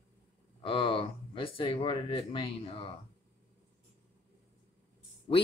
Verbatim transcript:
Uh, let's see, what did it mean? Uh,